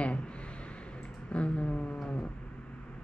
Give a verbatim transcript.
あの